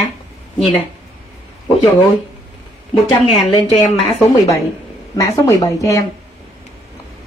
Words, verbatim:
Nhìn này. Ôi trời ơi, một trăm ngàn lên cho em mã số mười bảy. Mã số mười bảy cho em.